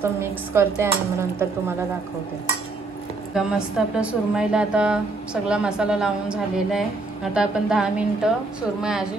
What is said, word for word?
तर मिक्स करते आणि मग नंतर तुम्हाला दाखवते. तर मस्त आपलं सुरमईला आता सगळा मसाला लावून झालेला आहे. आता आपण दहा मिनटं सुरमई अशी